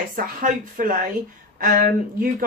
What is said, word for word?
So hopefully um, you guys